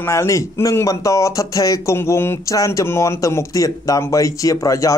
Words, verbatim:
นานี่นึ่งบรรทอทัดเทกงวงจานจำนวนเติมหมกเตียดดามใบเชียประยา